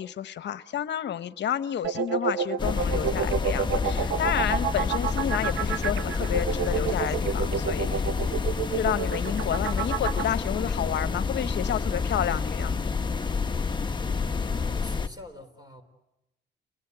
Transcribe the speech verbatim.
说实话相当容易，只要你有心的话，其实都能留下来这个样子。当然本身新西兰也不是说什么特别值得留下来的地方，所以不知道你们英国那你们英国读大学会不会好玩吗？会不会学校特别漂亮那个样子？